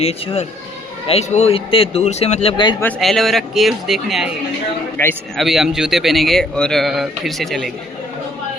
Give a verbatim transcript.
Nature guys, वो इतने दूर से मतलब गाइस बस एलोवेरा केव्स देखने आए गाइस। अभी हम जूते पहनेंगे और फिर से चलेंगे।